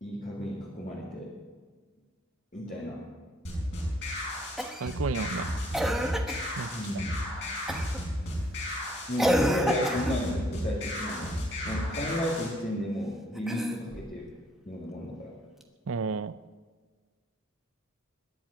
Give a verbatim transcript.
いい家具に囲まれてみたいな。最高やんな。もうこんなの具体的な考えた時点でもうリミットかけてるようなもんだから。うん。